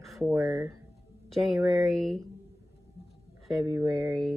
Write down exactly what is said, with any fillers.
for January, February,